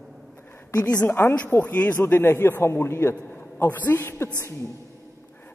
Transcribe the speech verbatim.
die diesen Anspruch Jesu, den er hier formuliert, auf sich beziehen.